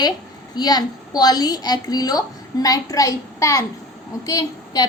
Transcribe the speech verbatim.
N पॉलीएक्रिलोनाइट्राइल pan. Okay,